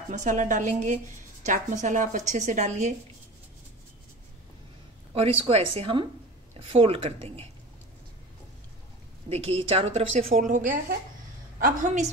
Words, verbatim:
मसाला डालेंगे। चाट मसाला आप अच्छे से डालिए और इसको ऐसे हम फोल्ड कर देंगे। देखिए ये चारों तरफ से फोल्ड हो गया है। अब हम इस